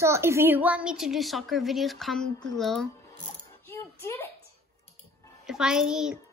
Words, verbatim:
So if you want me to do soccer videos, comment below. You did it! If I